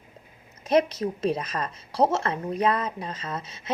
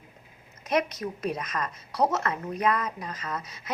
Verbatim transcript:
เทพคิวปิดอะค่ะเขาก็อนุญาตนะคะ